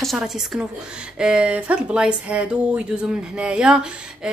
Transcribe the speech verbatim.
حشرات يسكنوا في هاد البلايص هادو يدوزوا من هنايا.